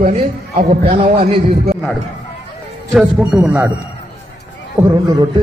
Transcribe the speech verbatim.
అని ఒక పెనం అన్ని తీసుకున్నాడు, చేసుకుంటూ ఉన్నాడు. ఒక రెండు రొట్టె